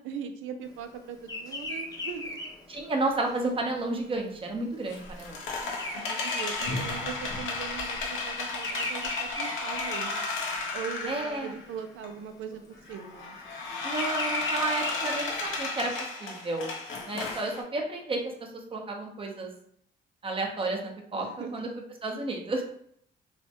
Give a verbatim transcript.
E tinha pipoca pra todo mundo? Tinha, nossa, ela fazia um panelão gigante, era muito grande o panelão. Entendi. Então você comia no dia que não estava saudável, você tá com fome aí. Ou você É. de colocar alguma coisa possível? Não, naquela época eu nem sabia que era possível, né, eu só eu só fui aprender que as pessoas colocavam coisas aleatórias na pipoca quando eu fui para os Estados Unidos.